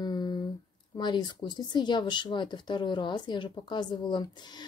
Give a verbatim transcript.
Мария Искусница. Я вышиваю это второй раз. Я уже показывала